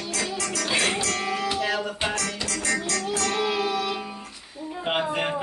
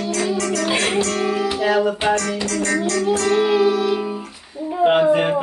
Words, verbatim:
Ela pra mim.